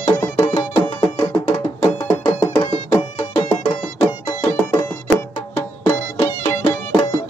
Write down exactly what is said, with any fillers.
(no speech)